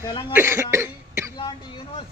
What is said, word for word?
తెలంగాణ ఇలాంటి యూనివర్సిటీ